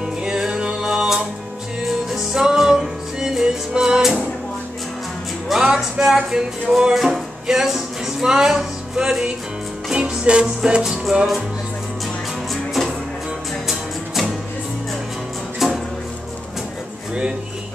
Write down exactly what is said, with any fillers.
Singing along to the songs in his mind. He rocks back and forth, yes, he smiles, but he keeps his lips closed. Pretty